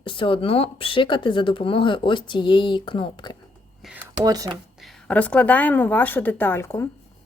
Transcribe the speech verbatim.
все одно пшикати за допомогою ось цієї кнопки. Отже, розкладаємо вашу детальку.